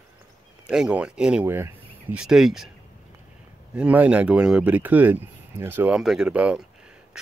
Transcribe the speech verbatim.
They ain't going anywhere. These stakes, it might not go anywhere, but it could. And so I'm thinking about